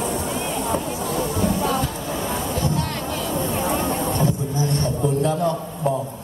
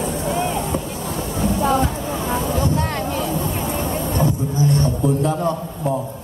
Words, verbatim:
ขอบคุณครับบอก